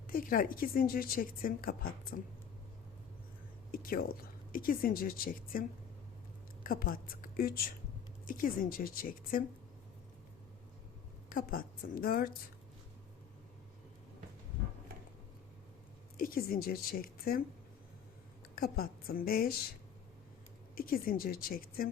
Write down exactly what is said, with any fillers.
Tekrar iki zincir çektim, kapattım. iki oldu. iki zincir çektim, kapattık. üç, iki zincir çektim, kapattım. dört, iki zincir çektim, kapattım. beş, iki zincir çektim,